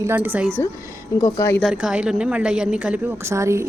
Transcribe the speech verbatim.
ఇలాంటి సైజు ఇంకొక ఐదారు కాయలు ఉన్నాయి. మళ్ళీ అవన్నీ కలిపి ఒకసారి